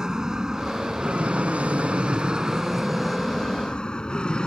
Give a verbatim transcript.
(no speech)